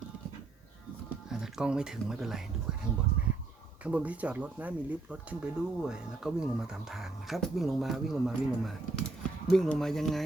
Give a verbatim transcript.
อาจจะกล้องไม่ถึงไม่เป็นไรดูกันข้างบนนะข้างบนเป็นที่จอดรถนะมีลิฟต์รถขึ้นไปด้วยแล้วก็วิ่งลงมาตามทางนะครับวิ่งลงมาวิ่งลงมาวิ่งลงมาวิ่งลงมายังไง